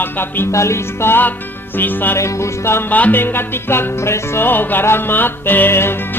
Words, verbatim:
Kapitalistak zizaren bustan baten gatikak preso garamate.